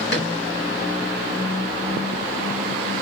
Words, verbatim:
(no speech)